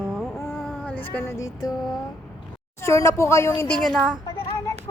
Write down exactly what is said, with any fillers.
Oo, alis ka na dito. Sure na po kayong hindi nyo na